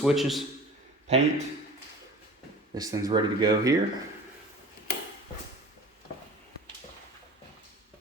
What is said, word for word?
switches, paint. This thing's ready to go here.